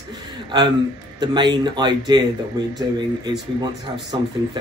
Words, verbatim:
Um, the main idea that we're doing is we want to have something for